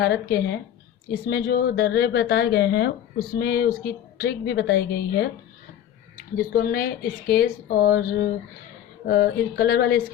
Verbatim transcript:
भारत के हैं। इसमें जो दर्रे बताए गए हैं उसमें उसकी ट्रिक भी बताई गई है, जिसको हमने स्केच और कलर वाले